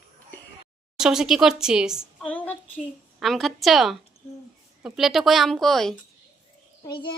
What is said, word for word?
বসে কি করছিস? আম খাচ্ছি। আম খাচ্ছ? প্লেটে কই আম কই?